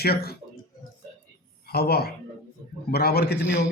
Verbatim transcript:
शक हवा बराबर कितनी होगी?